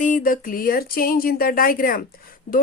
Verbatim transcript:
See the clear change in the diagram.